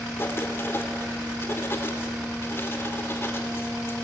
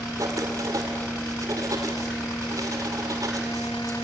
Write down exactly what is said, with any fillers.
(no speech)